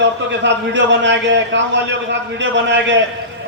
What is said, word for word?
औरतों के साथ वीडियो बनाए गए, काम वालियों के साथ वीडियो बनाए गए।